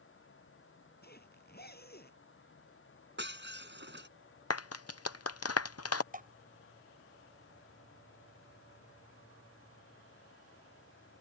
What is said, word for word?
(no speech)